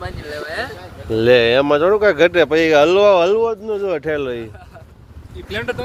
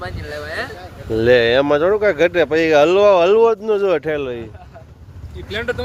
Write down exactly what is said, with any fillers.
લે એમાં થોડું કઈ ઘટે પછી હલવો હલવો જ નો જો ઠેલો.